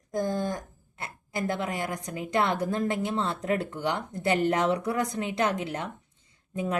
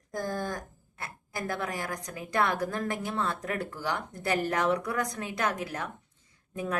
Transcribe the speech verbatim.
എന്താ പറയുക റെസണേറ്റ് ആകുന്നുണ്ടെങ്കിൽ മാത്രം എടുക്കുക. ഇതെല്ലാവർക്കും റെസണേറ്റ് ആകില്ല. നിങ്ങൾ